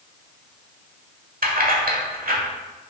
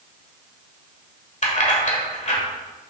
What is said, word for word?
(no speech)